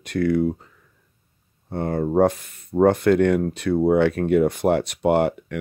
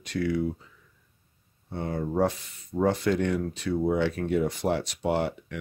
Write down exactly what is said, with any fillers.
to uh, rough rough it in to where I can get a flat spot and